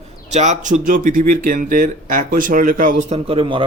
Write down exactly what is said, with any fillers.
চাঁদ সূর্য পৃথিবীর কেন্দ্রের একই সরলরেখায় অবস্থান করে। মরা